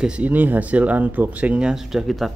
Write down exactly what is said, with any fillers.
Guys, ini hasil unboxingnya sudah kita